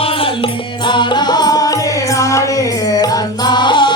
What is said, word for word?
நானே நானே நன்னா